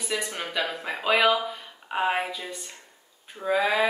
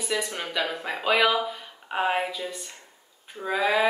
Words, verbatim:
This when I'm done with my oil, I just drag